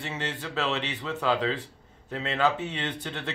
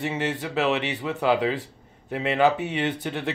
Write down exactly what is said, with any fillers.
using these abilities with others, they may not be used to the